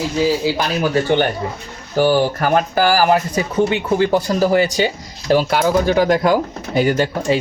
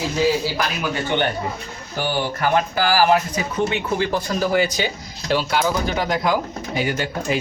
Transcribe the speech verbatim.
এই যে এই পানির মধ্যে চলে আসবে। তো খামারটা আমার কাছে খুবই খুবই পছন্দ হয়েছে এবং কারুকার্যটা দেখাও, এই যে দেখো এই